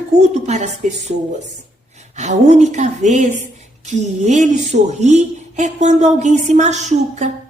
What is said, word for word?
culto para as pessoas. A única vez que ele sorri é quando alguém se machuca.